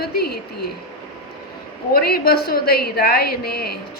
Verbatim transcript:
હતી કોરી બસો દઈ રાય ને